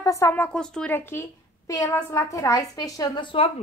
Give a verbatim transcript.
Passar uma costura aqui pelas laterais, fechando a sua blusa.